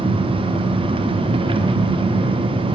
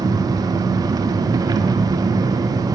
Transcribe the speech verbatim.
(no speech)